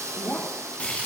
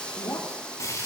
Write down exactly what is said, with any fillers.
What?